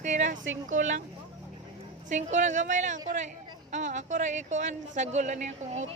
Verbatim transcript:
Okay ra, singko lang. Singko lang, gamay lang. Ako ra, oh, ako ra ikuan, sagol lang niya kung